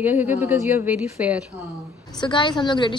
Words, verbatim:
क्योंकि because you are very fair. So guys हम लोग रेडी